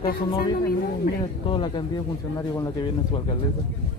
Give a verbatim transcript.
Está su novia, mira toda la cantidad de funcionarios con la que viene su alcaldesa.